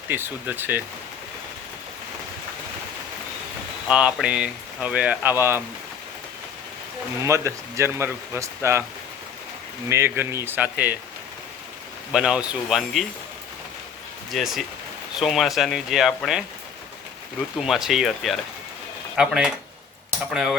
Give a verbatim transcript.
અતિ શુદ્ધ છે. આ આપણે હવે આવા મધ ઝરમર વસતા મેઘની સાથે બનાવશું વાનગી, જે ચોમાસાની જે આપણે ઋતુમાં છીએ અત્યારે. આપણે આપણે હવે